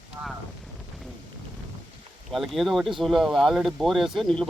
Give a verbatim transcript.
వాళ్ళకి ఏదో ఒకటి సోలో ఆల్రెడీ బోర్ వేస్తే నీళ్ళు